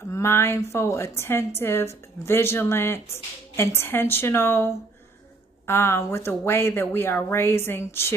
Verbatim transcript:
mindful, attentive, vigilant, intentional uh, with the way that we are raising children.